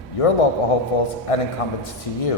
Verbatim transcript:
your local hopefuls and incumbents to you.